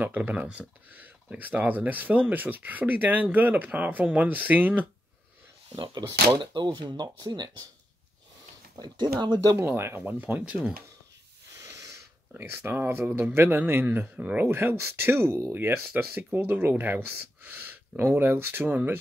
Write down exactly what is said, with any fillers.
not going to pronounce it. He stars in this film, which was pretty damn good, apart from one scene. I'm not going to spoil it, though, if you've not seen it. But he did have a double eye at one point, too. He stars as the villain in Roadhouse two. Yes, the sequel to Roadhouse. Roadhouse two and Rich